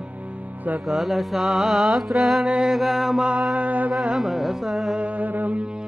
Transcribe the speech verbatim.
सकल शास्त्र निगम सारम्